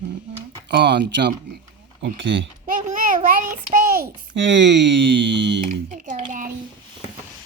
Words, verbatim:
On, jump. Okay. Move, move, ready, space. Hey. Here you go, Daddy.